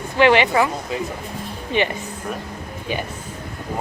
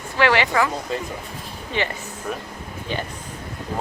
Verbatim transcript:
Where we're from? Small pizza. Yes. Really? Yes.